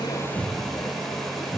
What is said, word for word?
(no speech)